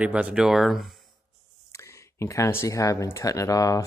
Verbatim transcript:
by the door. You can kind of see how I've been cutting it off.